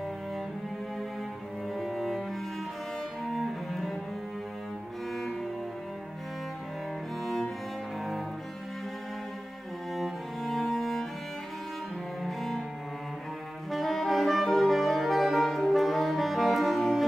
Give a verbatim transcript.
(no speech)